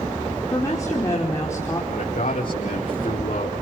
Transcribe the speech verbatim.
For Master Madam Mouse taught the goddess nymph